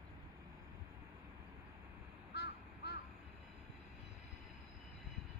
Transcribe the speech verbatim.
(no speech)